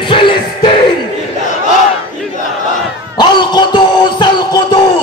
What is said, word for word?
ফিলিস্তিন জিন্দাবাদ জিন্দাবাদ আল কুদুস আল কুদুস